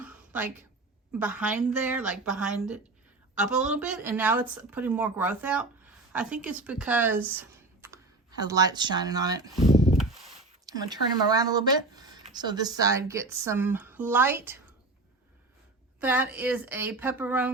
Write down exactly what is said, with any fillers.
like behind there, like behind it up a little bit, and now it's putting more growth out. I think it's because it has lights shining on it. I'm gonna turn them around a little bit so this side gets some light. That is a pepperoni